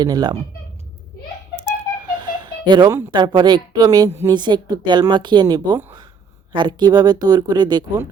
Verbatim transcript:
নিলাম। এরম তারপরে একটু আমি নিচে একটু তেল মাখিয়ে নিব। আর কিভাবে তৈরি করে দেখুন।